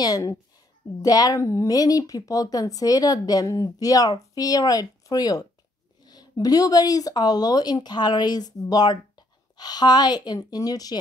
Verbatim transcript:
And there many people consider them their favorite fruit. Blueberries are low in calories but high in nutrients.